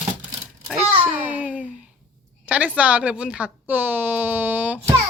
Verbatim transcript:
옳지. 잘했어. 그래 문 닫고.